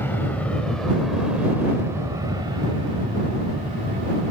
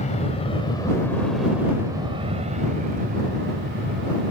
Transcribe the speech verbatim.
(no speech)